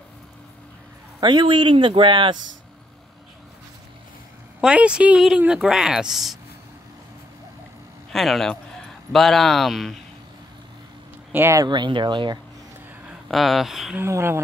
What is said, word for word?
Are you eating the grass? Why is he eating the grass? I don't know. But, um... yeah, it rained earlier. Uh, I don't know what I want to